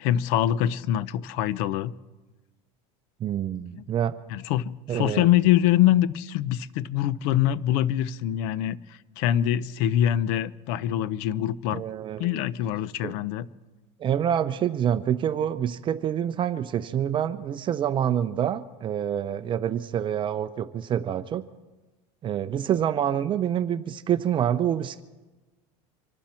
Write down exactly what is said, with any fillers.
Hem sağlık açısından çok faydalı. Hımm. Ya, Yani sos sosyal eee medya üzerinden de bir sürü bisiklet gruplarını bulabilirsin. Yani kendi seviyende dâhil olabileceğin gruplar Eee, illaki vardır çevrende. Emre abi, bir şey diyeceğim. Peki bu bisiklet dediğimiz hangi bisiklet? Şimdi ben lise zamanında, eee, ya da lise veya or yok lise daha çok. Eee, lise zamanında benim bir bisikletim vardı. O bisiklet